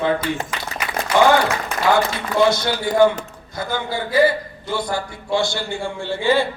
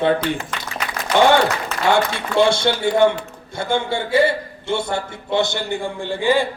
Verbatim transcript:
party और आपकी कौशल निगम खत्म करके जो साथी कौशल निगम में लगे